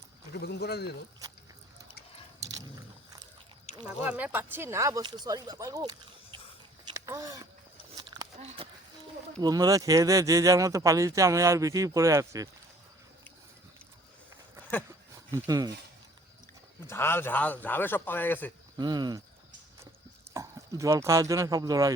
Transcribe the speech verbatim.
একটু বেগুন পোড়া দিয়ে দাও। বাবা আমি আর পাচ্ছি না বসে, সরি বাবা গো। বন্ধুরা খেয়ে দিয়ে যে যার মতো পালিয়ে দিচ্ছে, আমি আর বিক্রি পড়ে আছি। ঝাল ঝাল ঝালে সব পাওয়া গেছে। হুম জল খাওয়ার জন্য সব দৌড়াই।